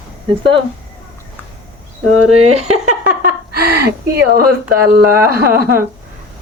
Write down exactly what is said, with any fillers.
দেখছো ওরে কি অবস্থা আল্লাহ।